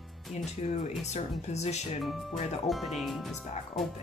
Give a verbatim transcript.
into a certain position where the opening is back open.